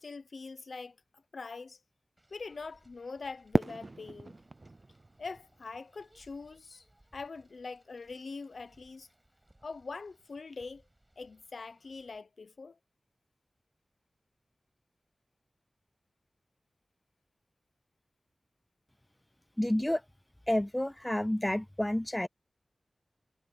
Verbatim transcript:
still feels like a price we did not know that we were paying. If I could choose, I would like relive at least a one full day exactly like before. Did you ever have that one child